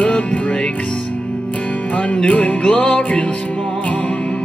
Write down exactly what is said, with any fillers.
The brakes, a new and glorious morn.